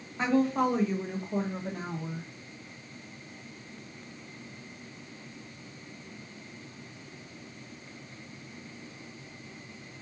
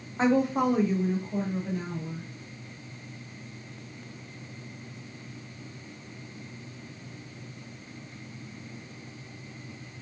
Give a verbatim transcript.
I will follow you in a quarter of an hour.